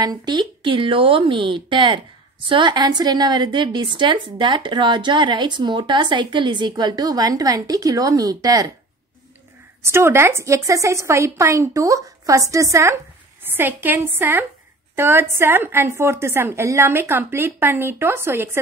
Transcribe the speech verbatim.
twenty kilometer. So answer என்ன வருது? Distance that Raja rides motorcycle is equal to one hundred twenty kilometer. Students, exercise five point two, first sum, second sum, third sum and fourth sum எல்லாமே complete பண்ணிட்டோம். So exercise